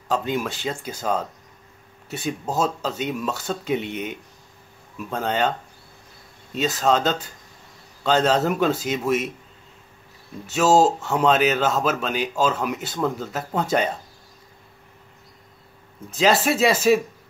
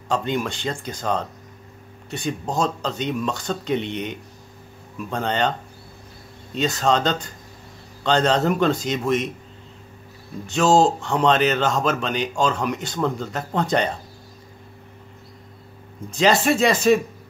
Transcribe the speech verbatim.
अपनी मशीयत के साथ किसी बहुत अजीम मकसद के लिए बनाया। ये सादत कायद आज़म को नसीब हुई जो हमारे राहबर बने और हम इस मंजिल तक पहुंचाया। जैसे जैसे